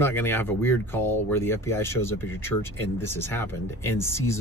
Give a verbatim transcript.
not going to have a weird call where the F B I shows up at your church and this has happened and sees